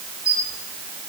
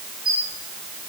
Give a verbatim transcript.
(no speech)